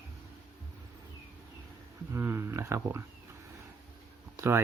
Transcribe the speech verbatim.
อืมนะครับผม